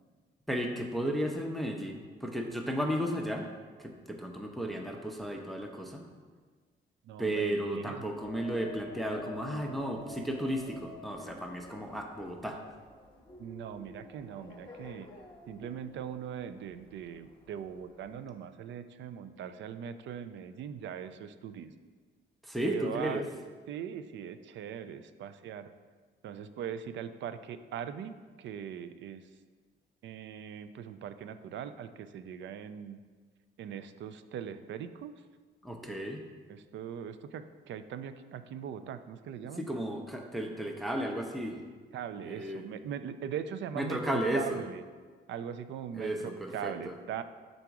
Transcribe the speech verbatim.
Pero ¿y qué podría ser Medellín? Porque yo tengo amigos allá que de pronto me podrían dar posada y toda la cosa, No, pero Medellín. tampoco me lo he planteado como, ay, no, sitio turístico. No, o sea, para mí es como, ah, Bogotá. No, mira que no, mira que simplemente a uno de, de, de, de Bogotá, no nomás el hecho de montarse al metro de Medellín, ya eso es turismo. ¿Sí? ¿Tú Llevar, crees? sí, sí, es chévere, es pasear. Entonces puedes ir al Parque Arby, que es eh, pues un parque natural al que se llega en, en estos teleféricos. Ok. Esto, esto que, que hay también aquí, aquí en Bogotá, ¿cómo es que le Sí, llaman? como ca- tel- telecable, algo así. Cable, eso. Me- Eh, me- de hecho se llama Metrocable, eso. Metrocable, algo así como un Eso, Metrocable. perfecto. Da,